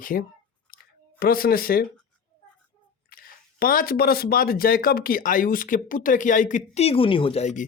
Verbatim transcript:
देखिए प्रश्न से पाँच वर्ष बाद जैकब की आयु उसके पुत्र की आयु की तिगुनी हो जाएगी।